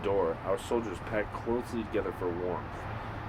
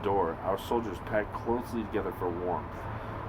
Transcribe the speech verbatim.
door. Our soldiers packed closely together for warmth.